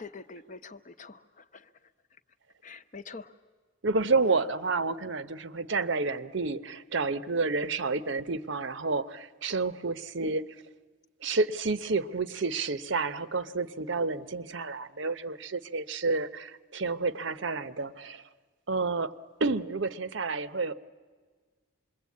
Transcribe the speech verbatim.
对对对，没错没错没错。如果是我的话，我可能就是会站在原地，找一个人少一点的地方，然后深呼吸，是吸气呼气十下，然后告诉自己一定要冷静下来，没有什么事情是天会塌下来的。呃，如果天下来也会有